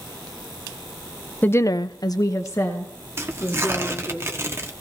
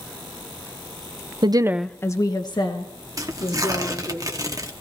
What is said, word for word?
The dinner, as we have said, was well and good.